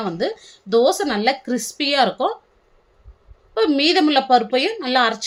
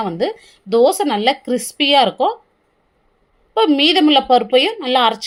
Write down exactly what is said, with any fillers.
வந்து தோசை நல்லா கிறிஸ்பியாக இருக்கும். இப்போ மீதமுள்ள பருப்பையும் நல்லா அரைச்சி